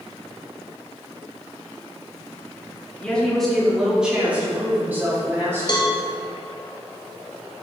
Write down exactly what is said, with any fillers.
Yet he was given little chance to prove himself the master.